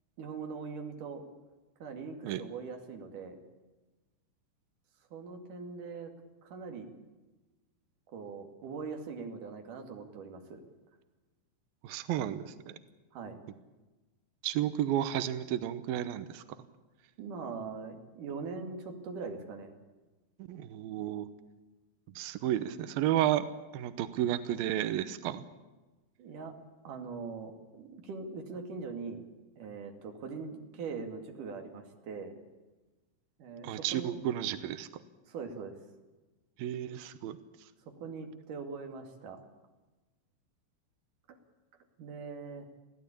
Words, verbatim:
日本語の音読みとかなりリンクして覚えやすいので、その点でかなりこう覚えやすい言語ではないかなと思っております。そうなんですね。はい。中国語を始めてどんくらいなんですか？まあ、よねんちょっとぐらいですかね。おー、すごいですね。それは、あの、独学でですか？いや、あの、近うちの近所に、えーと、個人経営の塾がありまして、えーあ、そこに、中国語の塾ですか？そうです、そうです。ええ、すごい。そこに行って覚えました。で、